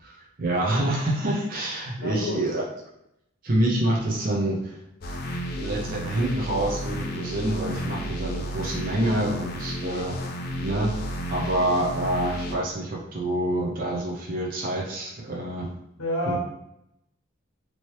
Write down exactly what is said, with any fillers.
Ja, Ja, ich, so, äh exakt. für mich macht es dann letzt hinten raus irgendwie Sinn, weil ich mache wieder 'ne große Menge und, äh, ne? Aber, äh, ich weiß nicht, ob du da so viel Zeit, äh, Ja.